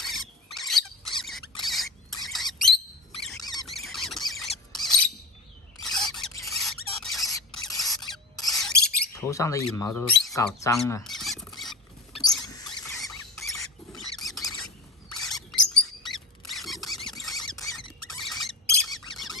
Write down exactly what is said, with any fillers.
头上的羽毛都搞脏了。